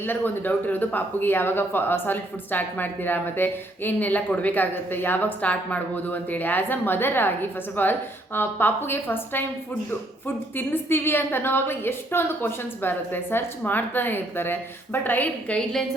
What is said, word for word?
ಎಲ್ಲರಿಗೂ ಒಂದು ಡೌಟ್ ಇರೋದು, ಪಾಪುಗೆ ಯಾವಾಗ ಸಾಲಿಡ್ ಫುಡ್ ಸ್ಟಾರ್ಟ್ ಮಾಡ್ತೀರಾ, ಮತ್ತು ಏನೆಲ್ಲ ಕೊಡಬೇಕಾಗುತ್ತೆ, ಯಾವಾಗ ಸ್ಟಾರ್ಟ್ ಮಾಡ್ಬೋದು ಅಂತೇಳಿ. ಆ್ಯಸ್ ಅ ಮದರ್ ಆಗಿ ಫಸ್ಟ್ ಆಫ್ ಆಲ್ ಪಾಪುಗೆ ಫಸ್ಟ್ ಟೈಮ್ ಫುಡ್ ಫುಡ್ ತಿನ್ನಿಸ್ತೀವಿ ಅಂತ ಅನ್ನೋವಾಗಲೇ ಎಷ್ಟೊಂದು ಕ್ವಶನ್ಸ್ ಬರುತ್ತೆ, ಸರ್ಚ್ ಮಾಡ್ತಾನೆ ಇರ್ತಾರೆ. But right guidelines